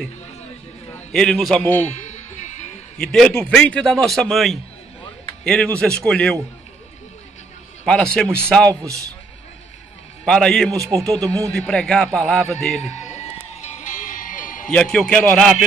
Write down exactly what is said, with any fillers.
Ele nos amou. E desde o ventre da nossa mãe, Ele nos escolheu para sermos salvos, para irmos por todo mundo e pregar a palavra dEle. E aqui eu quero orar